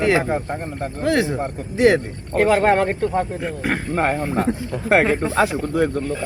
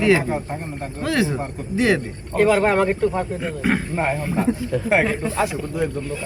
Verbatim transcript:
দিয়ে দিয়েছি দিয়ে দিই এবার ভাই আমাকে একটু ফাঁক করে দেবে না এখন না একটু আসুক দু একজন লোক